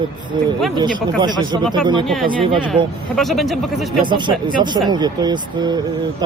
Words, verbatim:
Tych błędów nie pokazywać, to na pewno nie, nie, nie. Chyba że będziemy pokazywać piątą, ja zawsze, piątą zawsze mówię, to jest...